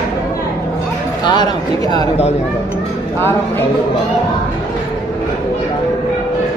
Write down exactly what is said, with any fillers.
आ रहा हूँ, ठीक है, आ रहा हूँ, आ रहा हूँ।